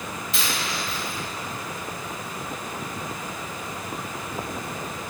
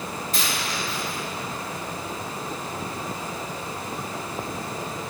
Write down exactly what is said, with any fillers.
(no speech)